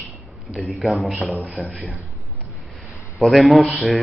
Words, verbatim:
dedicamos a la docencia. Podemos eh,